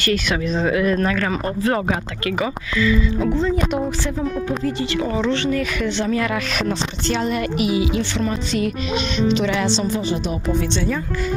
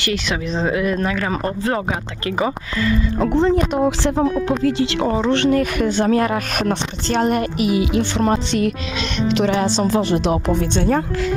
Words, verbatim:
Dzisiaj sobie z, nagram o vloga takiego. Ogólnie to chcę wam opowiedzieć o różnych zamiarach na specjale i informacji, które są ważne do opowiedzenia.